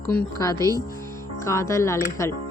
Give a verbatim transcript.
கதை காதல் அலைகள்.